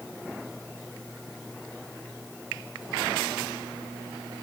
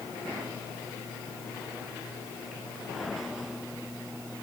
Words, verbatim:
(no speech)